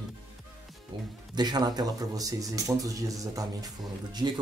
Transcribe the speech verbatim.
Vou deixar na tela para vocês aí quantos dias exatamente foram do dia que eu